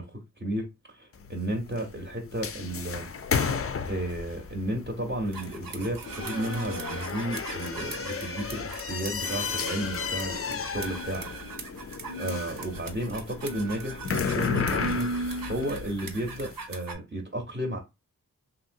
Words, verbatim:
اخوك الكبير ان انت الحته ان انت طبعا الكليه بتستفيد منها دي بتديك الاساسيات بتاعه العلم بتاع الشغل بتاعك. آه وبعدين اعتقد الناجح هو اللي بيبدا آه يتاقلم